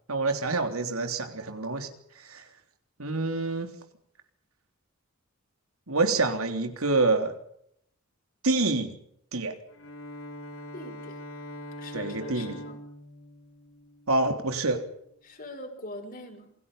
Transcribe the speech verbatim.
那我来想想，我这次在想一个什么东西。嗯，我想了一个地点。地点。对，一个地名。哦，不是。是国内吗？